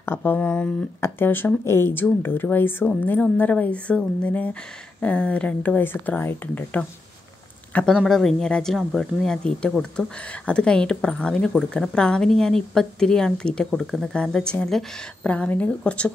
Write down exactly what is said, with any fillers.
അപ്പം അത്യാവശ്യം ഏജും ഉണ്ട്. ഒരു വയസ്സ്, ഒന്നിന് ഒന്നര വയസ്സ്, ഒന്നിന് രണ്ട് വയസ്സത്ര ആയിട്ടുണ്ട് കേട്ടോ. അപ്പോൾ നമ്മുടെ റിന്യരാജിനും അമ്പുവേട്ടനും ഞാൻ തീറ്റ കൊടുത്തു. അത് കഴിഞ്ഞിട്ട് പ്രാവിന് കൊടുക്കണം. പ്രാവിന് ഞാൻ ഇപ്പം ഇത്തിരിയാണ് തീറ്റ കൊടുക്കുന്നത്. കാരണം എന്താ വെച്ച് കഴിഞ്ഞാൽ പ്രാവിന് കുറച്ച്